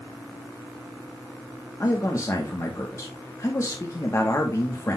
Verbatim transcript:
I have gone to sign for my purpose. I was speaking about our being friends.